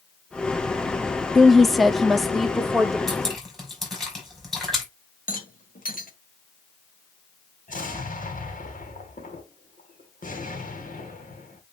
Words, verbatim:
whom he said he must leave before the...